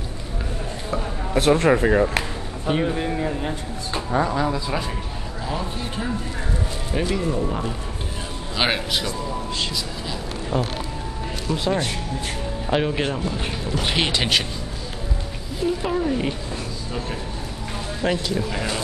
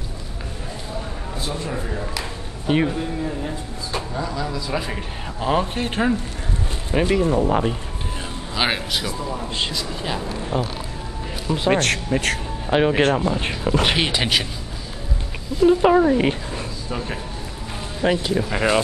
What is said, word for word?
That's what I'm trying to figure out. I you didn't near the entrance. Alright, well, that's what I figured. Okay, turn. Maybe in the lobby. Alright, let's go. Just, yeah. Oh. I'm sorry. Mitch, Mitch. I don't Mitch. get out much. Pay attention. I'm sorry. Okay. Thank you.